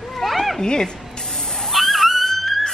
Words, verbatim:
He is.